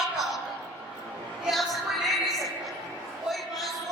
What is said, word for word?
ये आपसे कोई ले नहीं सकता, कोई